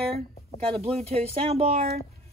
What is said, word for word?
Got a Bluetooth soundbar.